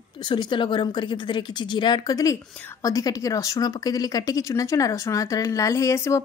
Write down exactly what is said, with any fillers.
सोरिष तेल गरम करके जिरा ऐड करदेली अधिका टिके रसुण पकईदेली काटिकी चुना चुना रसुण लाल हो आसो